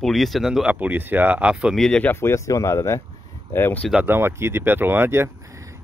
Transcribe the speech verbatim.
polícia, a polícia, a família já foi acionada, né? É um cidadão aqui de Petrolândia